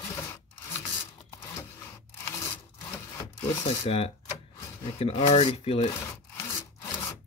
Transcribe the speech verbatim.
Just like that. I can already feel it